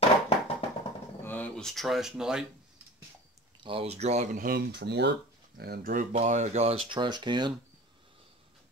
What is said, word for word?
Uh, it was trash night. I was driving home from work and drove by a guy's trash can.